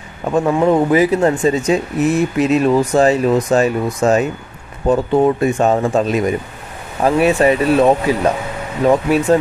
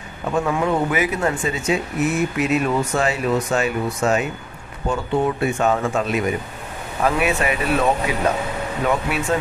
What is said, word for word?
അപ്പോൾ നമ്മൾ ഉപയോഗിക്കുന്ന അനുസരിച്ച് ഈ പിരി ലൂസായി ലൂസായി ലൂസായി പുറത്തോട്ട് ഈ സാധനം തള്ളി വരും. അങ്ങേ സൈഡിൽ ലോക്കില്ല. Lock means